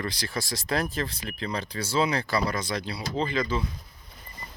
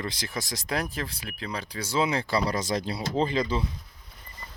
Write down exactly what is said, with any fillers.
Усіх асистентів, сліпі мертві зони, камера заднього огляду.